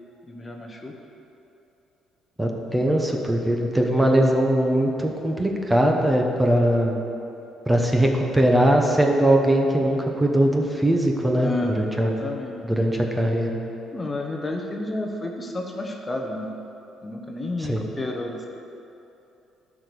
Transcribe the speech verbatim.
Já machuca. Tá tenso, porque ele teve uma lesão muito complicada para para se recuperar, sendo alguém que nunca cuidou do físico, né? É, Durante a, exatamente. durante a carreira. Não, na verdade que ele já foi pro Santos machucado, né? Ele nunca nem Sim. recuperou.